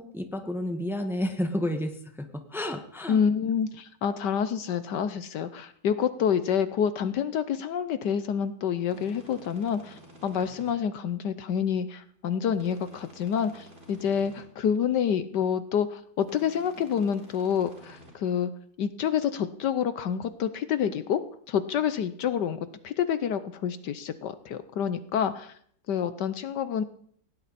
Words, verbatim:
입 밖으로는 "미안해."라고 얘기했어요. 음. 아 잘하셨어요, 잘하셨어요. 요것도 이제 고 단편적인 상황에 대해서만 또 이야기를 해 보자면 아 말씀하신 감정이 당연히 완전 이해가 가지만 이제 그분이 뭐 또 어떻게 생각해 보면 또 그 이쪽에서 저쪽으로 간 것도 피드백이고 저쪽에서 이쪽으로 온 것도 피드백이라고 볼 수도 있을 것 같아요. 그러니까 그 어떤 친구분